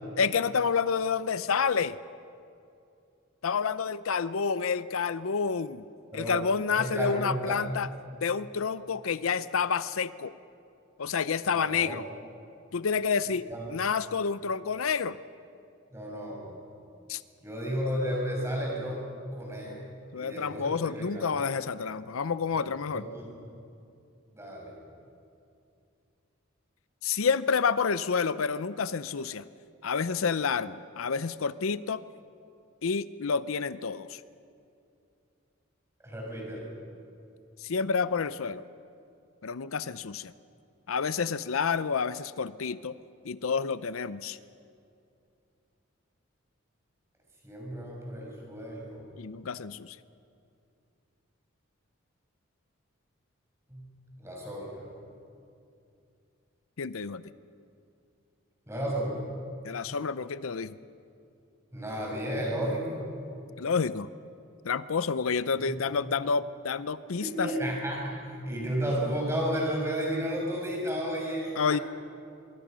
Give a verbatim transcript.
Es que no estamos hablando de dónde sale. Estamos hablando del carbón, el carbón. El carbón nace de una planta, de un tronco que ya estaba seco. O sea, ya estaba negro. Tú tienes que decir, nazco de un tronco negro. No, no. Yo digo de dónde sale el tronco negro. Tú eres tramposo, nunca vas a dejar esa trampa. Vamos con otra mejor. Dale. Siempre va por el suelo, pero nunca se ensucia. A veces es largo, a veces cortito. Y lo tienen todos. Repite. Siempre va por el suelo, pero nunca se ensucia. A veces es largo, a veces cortito, y todos lo tenemos. Siempre va por el suelo. Y nunca se ensucia. La sombra. ¿Quién te dijo a ti? No es la sombra. De la sombra, ¿pero quién te lo dijo? Nadie, lógico. Lógico. Tramposo, porque yo te estoy dando, dando, dando pistas. Y tú estás sofocado de los que adivinando todita, oye. Oye.